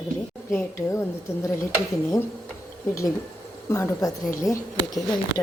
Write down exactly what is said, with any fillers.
ಆಗಲಿ ಪ್ಲೇಟ್ ಒಂದು ತೊಂದರೆಯಲ್ಲಿ ಇಟ್ಟಿದ್ದೀನಿ. ಇಡ್ಲಿ ಮಾಡೋ ಪಾತ್ರೆಯಲ್ಲಿ ಇಟ್ಟಿದ್ದು ಇಟ್ಟು